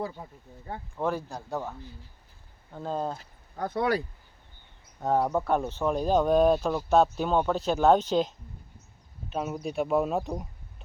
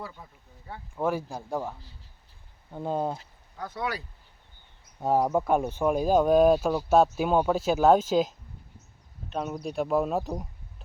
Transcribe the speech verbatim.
ઓર ફાટી ગયો કા ઓરિજિનલ દવા અને આ સોળી હા બકાલું સોળી હવે થોડુંક તાપ ધીમો પડશે એટલે આવશે અટાણ સુધી તો બહુ નહોતું